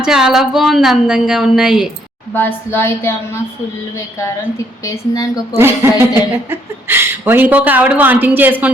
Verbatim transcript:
చాలా బాగుంది, అందంగా ఉన్నాయి. బస్ లో అయితే అమ్మ ఫుల్ వెకారం తిప్పేసింది దానికి. ఒక ఇంకొక ఆవిడ వాంటింగ్ చేసుకుంటే